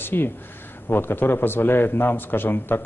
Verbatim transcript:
России, вот, которая позволяет нам, скажем так,